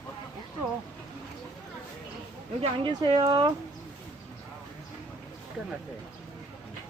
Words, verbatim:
없어. 여기 앉으세요. 시간 났어요.